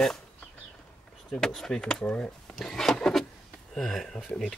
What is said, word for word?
Still got the speaker for it. Right, I think we need to